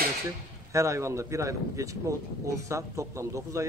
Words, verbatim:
süresi her hayvanda bir aylık gecikme olsa toplam dokuz ay